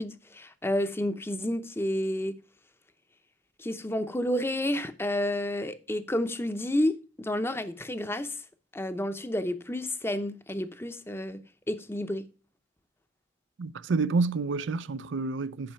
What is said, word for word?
Heu, c'est une cuisine qui est qui est souvent colorée, heu et comme tu le dis, dans le nord, elle est très grasse, heu, dans le sud, elle est plus saine, elle est plus, heu, équilibrée. Après, ça dépend ce qu'on recherche entre le réconfort